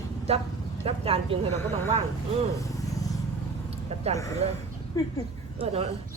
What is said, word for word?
จับจับจานกินให้เราก็ต้องว่างอืมจับจานกินเลยเออเนาะ